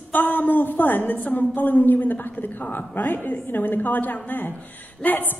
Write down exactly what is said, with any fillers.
far more fun than someone following you in the back of the car, right? You know, in the car down there. Let's